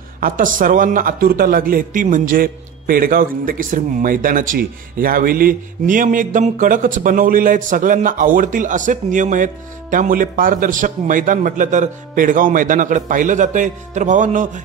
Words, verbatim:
आता सर्वांना आतुरता लागली आहे ती म्हणजे पेडगाव हिंदकेसरी मैदानाची। यावेळी नियम एकदम कडकच बनवलेले आहेत, सगळ्यांना आवडतील असेच नियम आहेत, त्यामुळे पारदर्शक मैदान म्हटलं तर पेडगाव मैदानाकडे पाहिलं जातंय। तर भावांनो